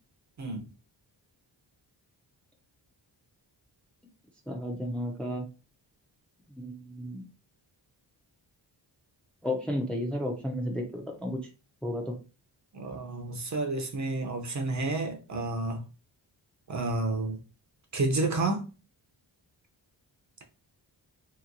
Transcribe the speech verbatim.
हम्म। शाहजहां का ऑप्शन बताइए sir, option में से देख के बताता हूँ, कुछ होगा तो। अ, सर इसमें ऑप्शन है अ, अ, खिज्र खां,